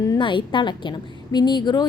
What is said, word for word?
നന്നായി തിളയ്ക്കണം. വിനീഗറോ